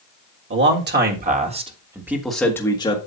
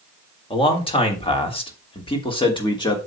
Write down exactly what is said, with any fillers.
A long time passed, and people said to each other,